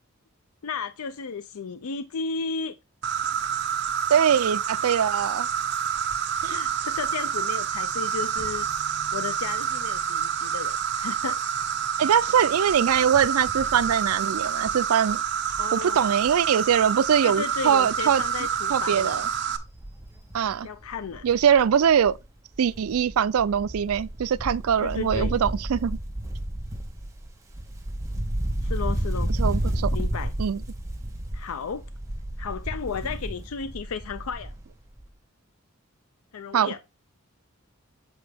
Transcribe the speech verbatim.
那就是洗衣机。对，答对了。这个这样子没有猜对，就是我的家就是没有洗衣机的人。哎，但是因为你刚才问他是放在哪里的嘛，是放，哦、我不懂哎，因为有些人不是有特特特别的啊，要看呢。有些人不是有洗衣房这种东西咩？就是看个人，对对对我又不懂。是咯是咯，不错不错，明白。嗯，好，好，这样我再给你出一题，非常快啊，很容易啊。